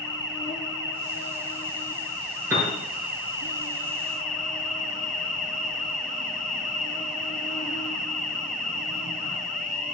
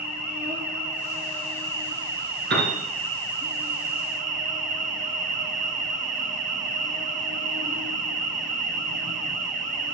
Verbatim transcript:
(no speech)